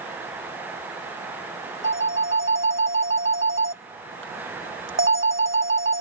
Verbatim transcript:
(no speech)